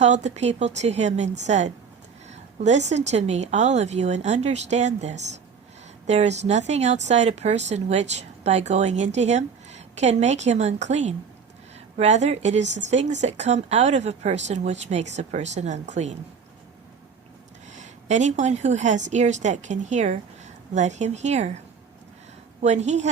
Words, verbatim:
called the people to him and said, "Listen to me, all of you, and understand this. There is nothing outside a person which, by going into him, can make him unclean. Rather, it is the things that come out of a person which makes a person unclean. Anyone who has ears that can hear, let him hear." When he had